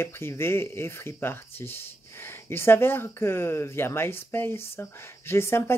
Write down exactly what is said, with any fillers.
Privé et Free Party. Il s'avère que via MySpace, j'ai sympathisé